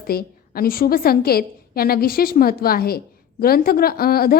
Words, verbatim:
असते आणि शुभ संकेत यांना विशेष महत्त्व आहे. ग्रंथ ग्र अधर्म